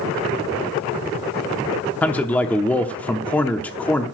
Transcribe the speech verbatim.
Hunted like a wolf from corner to corner.